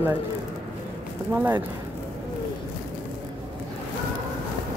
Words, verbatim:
Leg. Where's my leg?